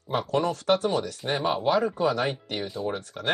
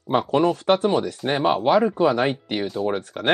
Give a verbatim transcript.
まあこのふたつもですね、まあ悪くはないっていうところですかね。